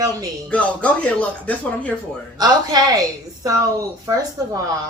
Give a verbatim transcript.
Tell me. Go. Go ahead. Look, that's what I'm here for. Okay. So, first of all,